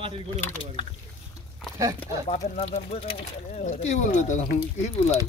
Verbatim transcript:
মাটির গড়ে হতে পারি বাপের নাম জানবো কি বলবে তখন কি বলাই